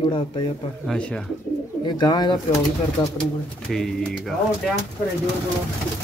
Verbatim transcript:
उड़ाता है आप। अच्छा ये गां ਇਹਦਾ ਪਿਓ ਵੀ ਕਰਦਾ ਆਪਣੀ ਕੋਲ। ਠੀਕ ਆ ਉਹ ਡਿਆ ਘਰੇ ਜੋਰ ਕੋਲ।